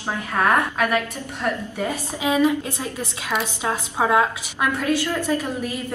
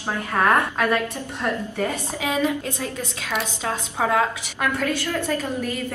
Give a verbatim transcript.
my hair, I like to put this in. It's like this Kerastase product. I'm pretty sure it's like a leave-in